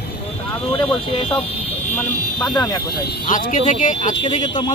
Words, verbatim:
আমি ওটা বলছি এসব মানে বাদ দাও আমি এক কথাই আজকে থেকে আজকে থেকে তোমার